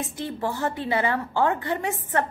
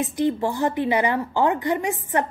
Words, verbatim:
tasty, बहुत ही नरम और घर में सब